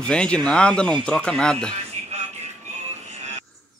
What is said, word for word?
Vende nada, não troca nada.